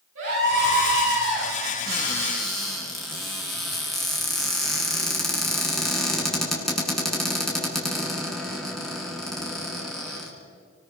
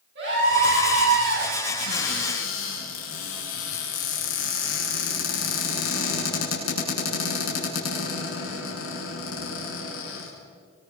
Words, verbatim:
(no speech)